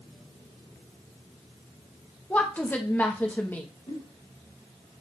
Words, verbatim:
What does it matter to me?